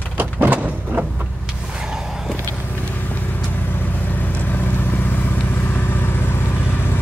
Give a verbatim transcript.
(no speech)